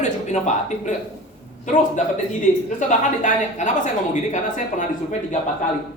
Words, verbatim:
udah cukup inovatif, bener. Terus dapetin ide. Terus bahkan ditanya, kenapa saya ngomong gini? Karena saya pernah disurvei tiga empat kali.